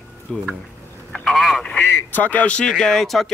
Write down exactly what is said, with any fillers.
Do it now. Oh, shit. Talk your shit, gang. Talk your